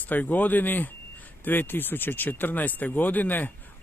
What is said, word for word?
godini dvije tisuće četrnaeste godine